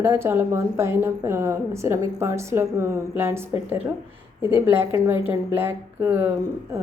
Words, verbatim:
కూడా చాలా బాగుంది. పైన సిరమిక్ పార్ట్స్లో ప్లాంట్స్ పెట్టారు. ఇది black and white and black